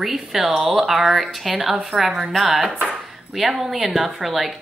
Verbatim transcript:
refill our tin of Forever Nuts. We have only enough for like